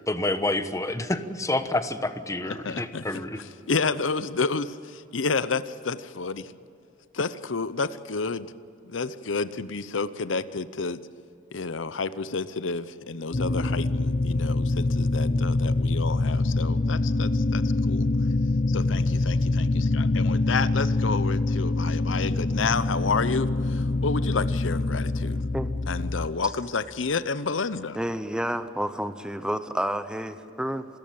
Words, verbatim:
but my wife would. So I'll pass it back to you. yeah, those, those, yeah, that's, that's funny. That's cool. That's good. That's good to be so connected to, you know, hypersensitive and those other heightened, you know, senses that uh, that we all have. So that's that's that's cool. So thank you, thank you, thank you, Scott. And with that, let's go over to Abaya. Abaya, good now. How are you? What would you like to share in gratitude? And uh, welcome, Zakia and Belinda. Hey, yeah, welcome to you both. Uh, hey, Haroon.